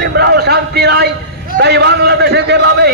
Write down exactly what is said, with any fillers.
ভীমরাও শান্তি নাই, তাই বাংলাদেশে যেভাবে